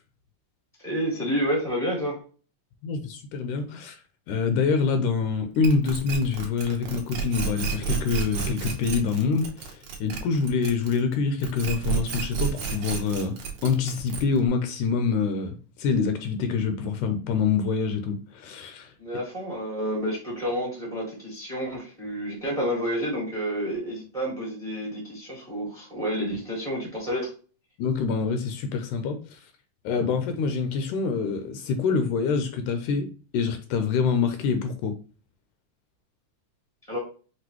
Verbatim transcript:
Hey, salut, ouais, ça va bien et toi? Non, je vais super bien. Euh, d'ailleurs, là, dans une ou deux semaines, je vais voyager avec ma copine. On va aller faire quelques, quelques pays dans le monde. Et du coup, je voulais, je voulais recueillir quelques informations chez toi pour pouvoir euh, anticiper au maximum, euh, tu sais, les activités que je vais pouvoir faire pendant mon voyage et tout. Mais à fond, euh, bah, je peux clairement te répondre à tes questions. Je suis- J'ai quand même pas mal voyagé, donc euh, n'hésite pas à me poser des, des questions sur, sur, ouais, les destinations où tu penses aller. Donc, bah, en vrai, c'est super sympa. Euh, bah, en fait, moi, j'ai une question. Euh, c'est quoi le voyage que tu as fait et genre, qui t'a vraiment marqué et pourquoi?